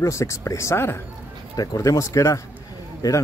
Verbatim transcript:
los expresara. Recordemos que era, eran